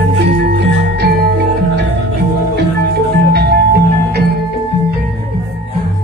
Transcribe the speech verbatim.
(no speech)